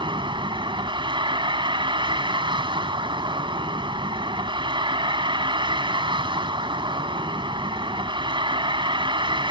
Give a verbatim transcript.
(no speech)